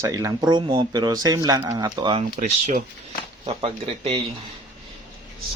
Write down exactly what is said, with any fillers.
sa ilang promo pero same lang ang ato ang presyo kapag retail.